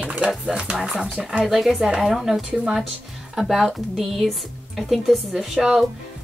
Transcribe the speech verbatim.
That's, that's my assumption. I, like I said, I don't know too much about these. I think this is a show.